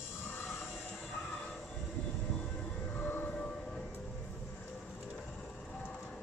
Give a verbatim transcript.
(no speech)